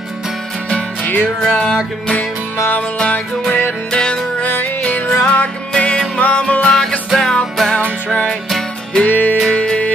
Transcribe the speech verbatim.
You're rocking me, mama, like the wind and the rain. Rocking me, mama, like a southbound train. Hey.